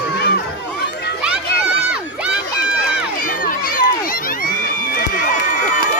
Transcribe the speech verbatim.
Jacket! Jacket!